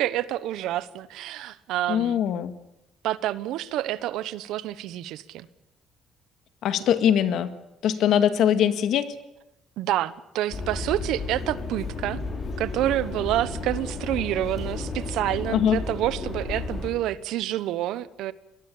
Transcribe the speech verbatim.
Это ужасно. Ам, М. Потому что это очень сложно физически. А что именно? То, что надо целый день сидеть? Да, то есть, по сути, это пытка, которая была сконструирована специально Ага. для того, чтобы это было тяжело, э,